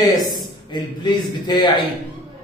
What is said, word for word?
البليس بتاعي